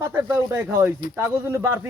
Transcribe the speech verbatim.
পাতে পা উঠাই খাওয়াইছি তাগো জন্য বাড়তি